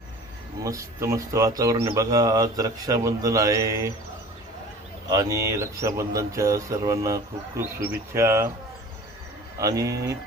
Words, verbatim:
मस्त मस्त वातावरण आहे बघा. आज रक्षाबंधन आहे आणि रक्षाबंधनच्या सर्वांना खूप खूप शुभेच्छा. आणि